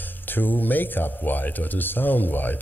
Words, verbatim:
to make up white or to sound white.